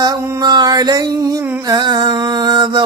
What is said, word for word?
عليهم أنذر